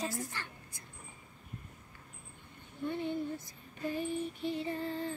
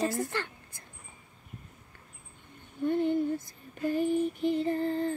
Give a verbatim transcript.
That's the sound. When you break it up.